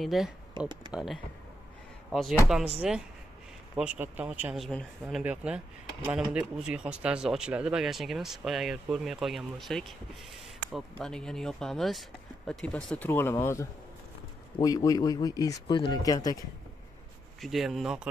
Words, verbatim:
Edi, hop, mana. Hozir yopamiz-da. Boshqatdan ochamiz buni. Mana bu yoqdan. Mana bunday o'ziga xos tarzda ochiladi bagajnikimiz. Agar ko'rmay qolgan bo'lsak, hop, mana yana yopamiz va tepasida turib olaman hozir. Oy, oy, oy, oy, ezib qo'ydilar kaltak. Juda ham noqulay.